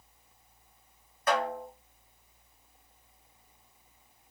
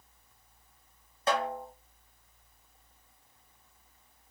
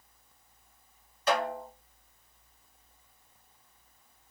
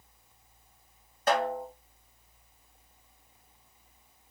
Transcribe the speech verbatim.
(no speech)